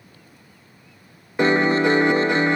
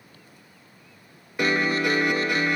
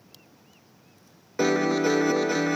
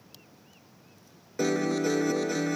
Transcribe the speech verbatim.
(no speech)